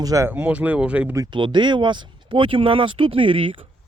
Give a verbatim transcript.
вже, можливо, вже і будуть плоди у вас. Потім на наступний рік